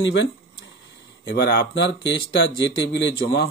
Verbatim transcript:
নেবেন। এবার আপনার কেসটা যে টেবিলে জমা